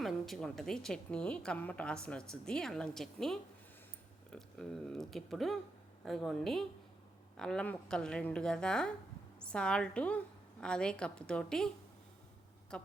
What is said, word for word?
మంచిగా ఉంటుంది చట్నీ, కమ్మట వాసన వస్తుంది అల్లం చట్నీ. ఇప్పుడు అదిగోండి అల్లం ముక్కలు రెండు కదా, సాల్టు అదే కప్పుతోటి కప్